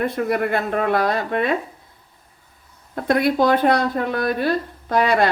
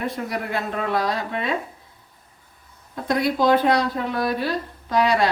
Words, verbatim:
Sugar control ആവാം. അപ്പോൾ അത്രയ്ക്ക് പോഷകാംശമുള്ള ഒരു പയറാണ്.